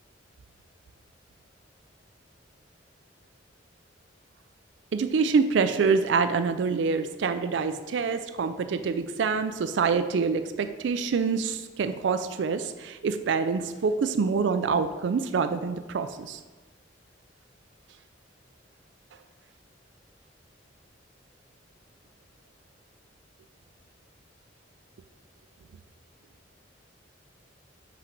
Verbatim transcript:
Education pressures add another layer. Standardized tests, competitive exams, societal expectations can cause stress if parents focus more on the outcomes rather than the process.